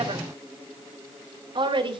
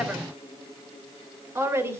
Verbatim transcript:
Already